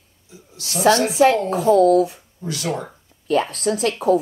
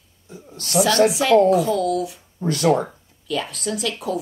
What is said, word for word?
Sunset, Sunset Cove, Cove Resort. Yeah, Sunset Cove